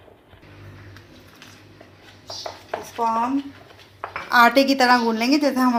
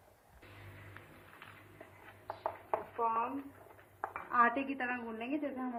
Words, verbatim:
इसको हम आटे की तरह गूंद लेंगे जैसे हम